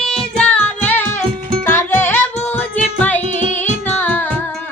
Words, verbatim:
যারে তারে বুঝি পাই